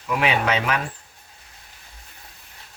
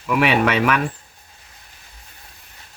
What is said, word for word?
โมเมนต์ใบมัน